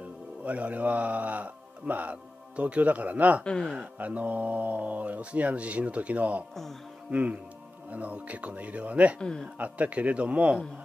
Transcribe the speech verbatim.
我々はまあ東京だからな、うん、あの要するにあの地震の時の、うんうん、あの結構な揺れはね、うん、あったけれども、うん